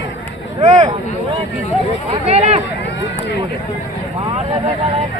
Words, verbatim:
Hey!